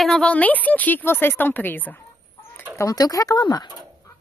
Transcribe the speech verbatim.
Vocês não vão nem sentir que vocês estão presas. Então não tem o que reclamar.